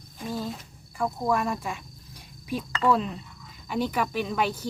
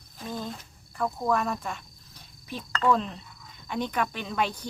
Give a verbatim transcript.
มีข้าวคั่วเนาะจ้ะพริกป่นอันนี้ก็เป็นใบขิง